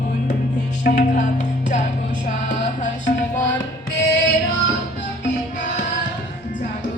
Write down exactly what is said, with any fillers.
শিখা জাগো সাহসী মন্ত্রের অন্তরিকা জাগো